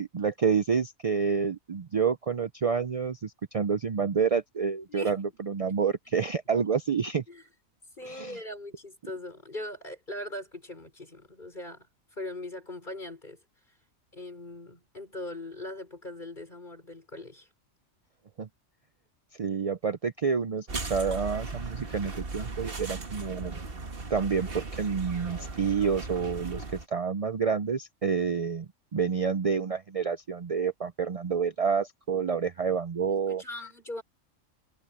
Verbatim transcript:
La que dice es que yo con ocho años escuchando Sin Bandera, eh, llorando por un amor, que algo así. Sí, era muy chistoso. Yo, eh, la verdad, escuché muchísimos. O sea, fueron mis acompañantes en, en todas las épocas del desamor del colegio. Sí, aparte que uno escuchaba esa música en ese tiempo, y era como también porque mis tíos o los que estaban más grandes eh, venían de una generación de Juan Fernando Velasco, La Oreja de Van Gogh. Escuchaba mucho.